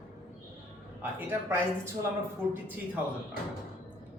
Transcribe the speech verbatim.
আর এটার প্রাইস দিচ্ছি হলো আমরা ফোরটি থ্রি থাউজেন্ড টাকা।